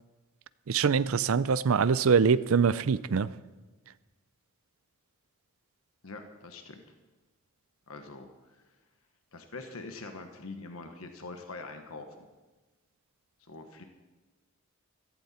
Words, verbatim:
Ist schon interessant, was man alles so erlebt, wenn man fliegt, ne? Ja, das stimmt. Also, das Beste ist ja beim Fliegen immer noch hier zollfrei einkaufen. So